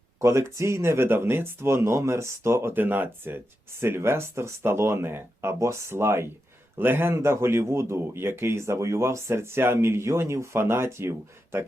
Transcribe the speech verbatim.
Колекційне видавництво номер сто одинадцять. Сильвестр Сталлоне або Слай. Легенда Голлівуду, який завоював серця мільйонів фанатів, таких